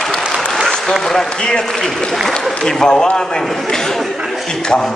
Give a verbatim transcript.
Чтоб ракетки и баланы и комбайны.